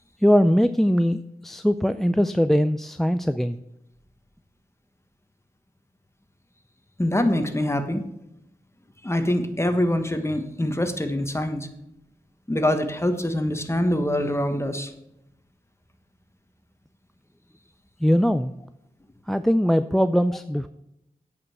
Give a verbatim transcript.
You are making me super interested in science again. That makes me happy. I think everyone should be interested in science because it helps us understand the world around us. You know, I think my problems be-